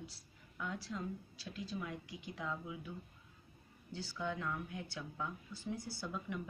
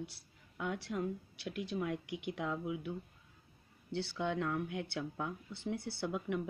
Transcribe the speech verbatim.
आज हम छठी जमात की किताब उर्दू जिसका नाम है चंपा, उसमें से सबक नंबर